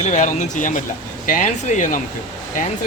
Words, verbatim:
വേറെ ഒന്നും ചെയ്യാൻ പറ്റില്ല. ക്യാൻസൽ ചെയ്യാം നമുക്ക്. ക്യാൻസൽ